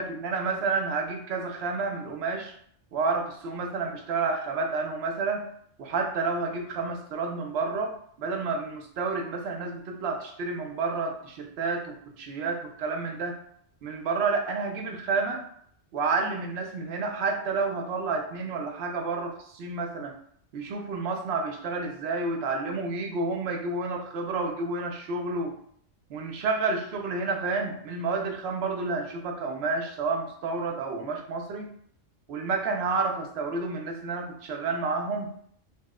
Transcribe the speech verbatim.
ان انا مثلا هجيب كذا خامه من القماش واعرف السوق مثلا بيشتغل على خامات انه مثلا، وحتى لو هجيب خامه استيراد من بره بدل ما المستورد مثلا الناس بتطلع تشتري من بره التيشيرتات والكوتشيات والكلام من ده من بره، لا انا هجيب الخامه واعلم الناس من هنا، حتى لو هطلع اتنين ولا حاجه بره في الصين مثلا يشوفوا المصنع بيشتغل ازاي ويتعلموا وييجوا هم يجيبوا هنا الخبره ويجيبوا هنا الشغل ونشغل الشغل هنا، فاهم؟ من المواد الخام برضو اللي هنشوفها كقماش سواء مستورد او قماش مصري، والمكن هعرف استورده من الناس اللي انا كنت شغال معاهم.